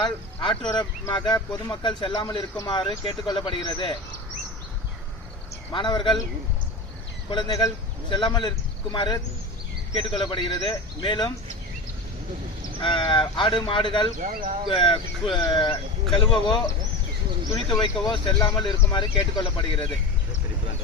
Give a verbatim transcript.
ஆற்றோரமாக பொதுமக்கள் செல்லாமல் இருக்குமாறு கேட்டுக்கொள்ளப்படுகிறது. மாணவர்கள், குழந்தைகள் செல்லாமல் இருக்குமாறு கேட்டுக்கொள்ளப்படுகிறது. மேலும் ஆடு மாடுகள் கழுவவோ துணி துவைக்கவோ செல்லாமல் இருக்குமாறு கேட்டுக்கொள்ளப்படுகிறது.